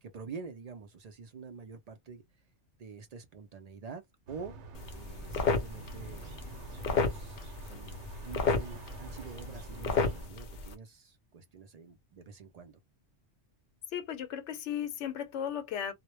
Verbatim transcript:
que proviene, digamos, o sea, si es una mayor parte de esta espontaneidad o eh, simplemente pues, han, han sido obras y obras, ¿no? Pequeñas cuestiones ahí de vez en cuando. Sí, pues yo creo que sí, siempre todo lo que ha